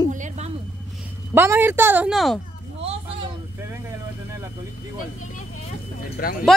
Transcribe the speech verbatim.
moler, vamos. ¿Vamos a ir todos, no? No, cuando usted venga ya le va a tener la colita igual. ¿Quién es eso? El brown.